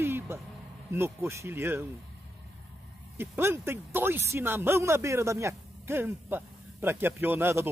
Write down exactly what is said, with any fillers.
no coxilhão. E plantei dois cinamão na beira da minha campa, para que a pionada do